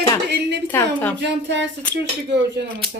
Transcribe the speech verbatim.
Tamam. Eline bir tamam, tane tamam. vuracağım tersi turşu göreceksin ama sen.